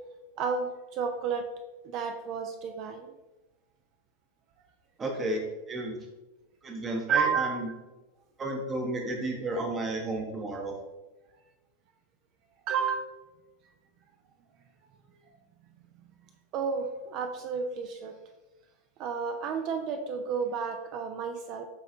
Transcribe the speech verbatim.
Oh, chocolate, that was divine. Okay, you convinced me. I'm going to make a detour on my home tomorrow. Oh, absolutely should. Uh, I'm tempted to go back uh, myself.